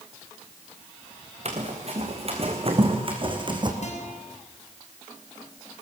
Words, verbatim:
(no speech)